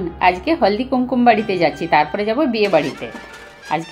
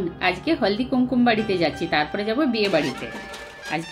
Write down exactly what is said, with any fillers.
আজকে হলদি কুমকুম বাড়িতে যাচ্ছি, তারপরে যাব বিয়ে বাড়িতে। আজকে